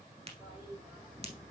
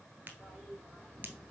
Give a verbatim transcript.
(no speech)